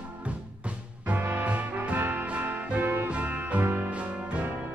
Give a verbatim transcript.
(no speech)